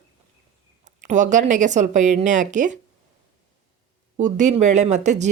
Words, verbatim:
ಒಗ್ಗರಣೆಗೆ ಸ್ವಲ್ಪ ಎಣ್ಣೆ ಹಾಕಿ ಉದ್ದಿನಬೇಳೆ ಮತ್ತು ಜೀ